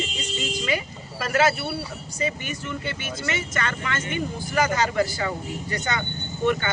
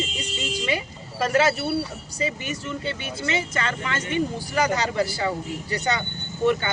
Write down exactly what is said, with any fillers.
इस बीच में पंद्रह जून से बीस जून के बीच में चार पाँच दिन मूसलाधार वर्षा होगी, जैसा फोरकास्ट